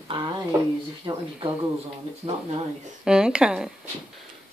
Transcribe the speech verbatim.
eyes if you don't have your goggles on. It's not nice. Okay.